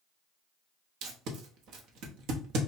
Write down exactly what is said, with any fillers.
(no speech)